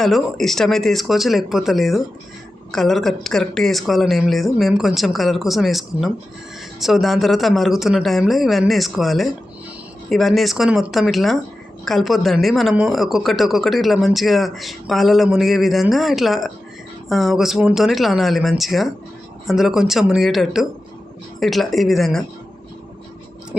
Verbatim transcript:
Hello ఇష్టమైతే వేసుకోవచ్చు, లేకపోతే లేదు. కలర్ కరెక్ట్ కరెక్ట్గా వేసుకోవాలని ఏం లేదు, మేము కొంచెం కలర్ కోసం వేసుకున్నాం. సో దాని తర్వాత మరుగుతున్న టైంలో ఇవన్నీ వేసుకోవాలి. ఇవన్నీ వేసుకొని మొత్తం ఇట్లా కలపొద్దండి. మనము ఒక్కొక్కటి ఒక్కొక్కటి ఇట్లా మంచిగా పాలలో మునిగే విధంగా ఇట్లా ఒక స్పూన్తో ఇట్లా అనాలి మంచిగా, అందులో కొంచెం మునిగేటట్టు ఇట్లా ఈ విధంగా